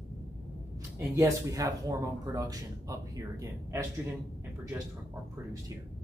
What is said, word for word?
And yes, we have hormone production up here again. Estrogen and progesterone are produced here.